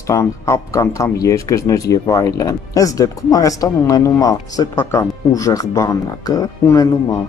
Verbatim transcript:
Հայաստան, ապկանդամ երկրներ եւ այլն։ Այս դեպքում Հայաստան ունենում է սեփական ուժեղ բանակը, ունենում է